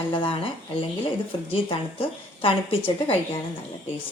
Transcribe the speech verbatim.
നല്ലതാണ്. അല്ലെങ്കിൽ ഇത് ഫ്രിഡ്ജിൽ തണുത്ത് തണുപ്പിച്ചിട്ട് കഴിക്കാനും നല്ല ടേസ്റ്റ്.